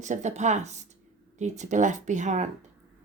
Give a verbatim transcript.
of the past need to be left behind.